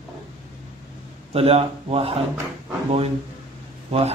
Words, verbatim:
طلع واحد بوينت واحد